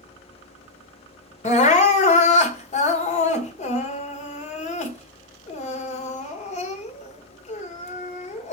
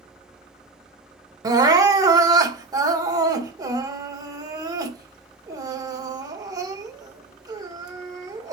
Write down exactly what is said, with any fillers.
(no speech)